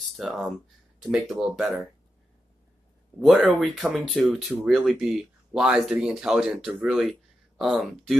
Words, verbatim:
to um to make the world better. What are we coming to to really be wise, to be intelligent, to really um do